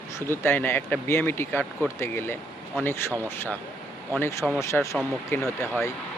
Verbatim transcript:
শুধু তাই না, একটা বিএমইটি কার্ড করতে গেলে অনেক সমস্যা অনেক সমস্যার সম্মুখীন হতে হয়।